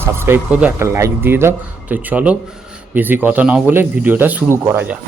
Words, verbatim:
Subscribe করে দাও, একটা লাইক দিয়ে দাও। তো চলো বেশি কথা না বলে ভিডিওটা শুরু করা যাক।